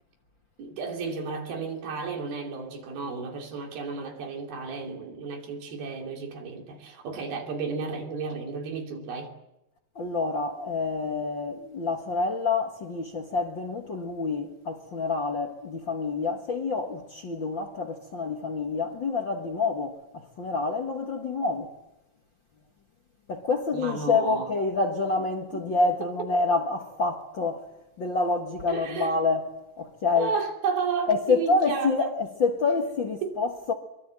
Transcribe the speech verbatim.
Ad esempio, malattia mentale non è logico, no? Una persona che ha una malattia mentale non è che uccide logicamente. Ok, dai, va bene, mi arrendo, mi arrendo, dimmi tu, dai. Allora, eh, la sorella si dice se è venuto lui al funerale di famiglia, se io uccido un'altra persona di famiglia, lui verrà di nuovo al funerale e lo vedrò di nuovo. Per questo ti Ma dicevo che no. il ragionamento dietro non era affatto della logica normale, ok? E Ah, che se tu avessi, minchiata. e se tu avessi risposto